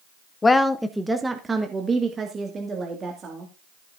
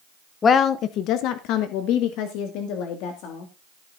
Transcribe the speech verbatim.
Well, if he does not come, it will be because he has been delayed, that's all.